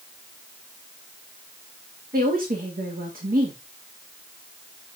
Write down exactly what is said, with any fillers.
They always behave very well to me.